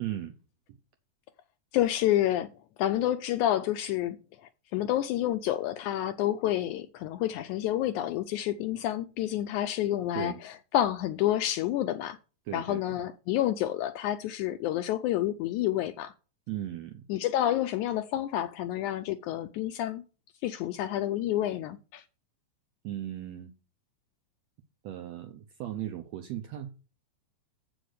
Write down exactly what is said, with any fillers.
嗯。就是咱们都知道，就是什么东西用久了，它都会可能会产生一些味道，尤其是冰箱，毕竟它是用来对。放很多食物的嘛。然对对对。后呢，你用久了，它就是有的时候会有一股异味嘛。嗯。你知道用什么样的方法才能让这个冰箱去除一下它的异味呢？嗯。呃，放那种活性炭。